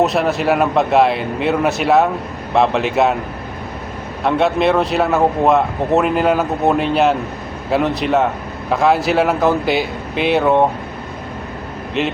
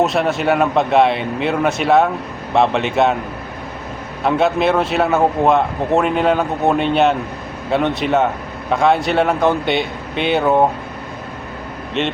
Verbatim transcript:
Usa na sila ng pagkain, meron na silang babalikan. Hanggat meron silang nakukuha, kukunin nila ng kukunin yan. Ganun sila. Kakain sila ng kaunti, pero